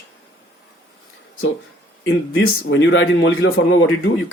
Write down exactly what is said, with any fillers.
So in this, when you write in molecular formula, what you do, you